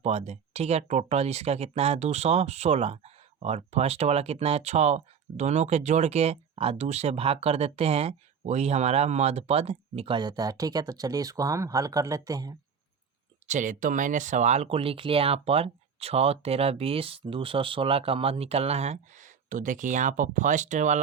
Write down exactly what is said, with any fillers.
पद, ठीक है। टोटल इसका कितना है दो सौ सोलह और फर्स्ट वाला कितना है छः, दोनों के जोड़ के आ दो से भाग कर देते हैं, वही हमारा मध्य पद निकल जाता है, ठीक है। तो चलिए इसको हम हल कर लेते हैं। चलिए तो मैंने सवाल को लिख लिया यहाँ पर, छः तेरह बीस दो सौ सोलह का मध्य निकलना है। तो देखिए यहाँ पर फर्स्ट वाला